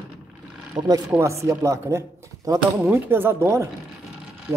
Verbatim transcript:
Olha como é que ficou macia a placa, né? Então ela tava muito pesadona.